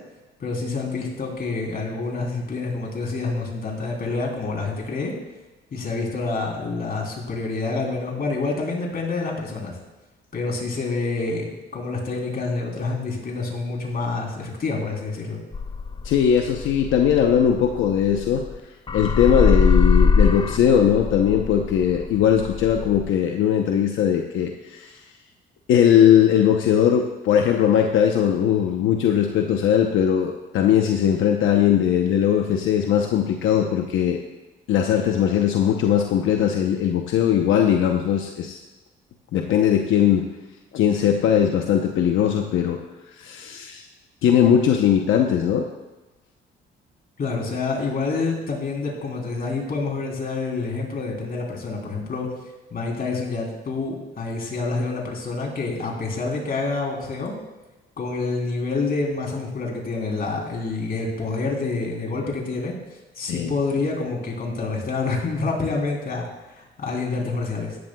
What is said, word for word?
pero sí se han visto que algunas disciplinas, como tú decías, no son tantas de pelea como la gente cree, y se ha visto la, la superioridad, al menos, bueno, igual también depende de las personas, pero sí se ve como las técnicas de otras disciplinas son mucho más efectivas, por así decirlo. Sí, eso sí, también hablando un poco de eso, el tema del, del boxeo, ¿no? También porque igual escuchaba como que en una entrevista de que el, el boxeador, por ejemplo Mike Tyson, uh, muchos respetos a él, pero también si se enfrenta a alguien de, de la U F C es más complicado porque las artes marciales son mucho más completas. El, el boxeo igual, digamos, ¿no? es, es, depende de quién, quién sepa, es bastante peligroso, pero tiene muchos limitantes, ¿no? Claro, o sea, igual también, de, como te dices, ahí podemos ver el ejemplo, depende de la persona. Por ejemplo, Mike Tyson, ya tú ahí sí hablas de una persona que a pesar de que haga boxeo, con el nivel de masa muscular que tiene, la, el, el poder de, de golpe que tiene, sí, sí podría como que contrarrestar rápidamente a, a alguien de artes marciales.